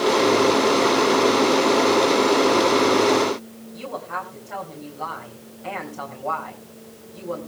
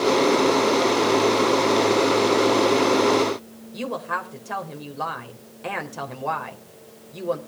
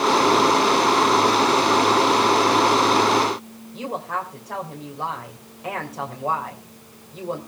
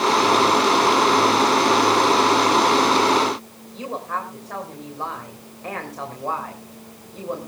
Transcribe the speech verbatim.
You will have to tell him you lied, and tell him why. You will